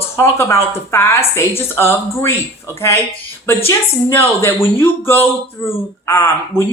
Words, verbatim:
talk about the five stages of grief, okay? But just know that when you go through, um, when you